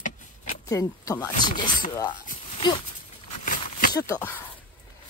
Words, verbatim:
テント待ちですわ。よっ。ちょっと。